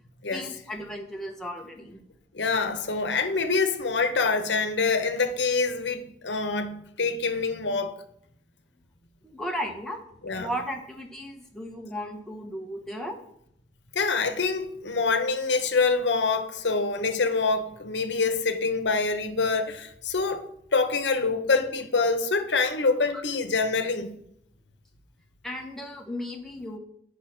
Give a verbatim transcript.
Feels Yes. adventurous already. Yeah, so and maybe a small torch, and uh, in the case we uh, take evening walk. Good idea. Yeah, What activities do you want to do there? yeah. I think morning natural walk, so nature walk, maybe a sitting by a river. So talking a local people, so trying local tea, journaling. And uh, maybe you